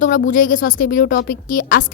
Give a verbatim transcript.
তোমরা বুঝে গেছো আজকের ভিডিও টপিক কি। আজকে